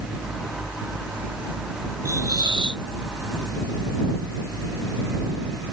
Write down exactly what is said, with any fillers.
(no speech)